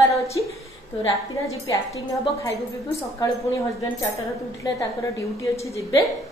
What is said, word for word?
अच्छी तो राति आज पैकिंग हम खाइबू पीबू सकाळु पुणी हजबैंड चारटा उठिले ड्यूटी अच्छे जिबे